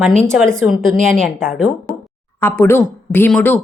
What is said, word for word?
మన్నించవలసి ఉంటుంది అని అంటాడు. అప్పుడు భీముడు